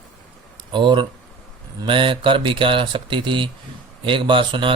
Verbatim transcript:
और मैं कर भी क्या सकती थी। एक बार सुना